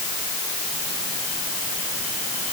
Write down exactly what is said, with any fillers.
(no speech)